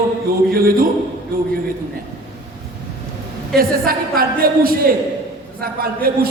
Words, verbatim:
obligé tout, obligé retourner. Et c'est ça qui va déboucher, c'est ça qui va déboucher.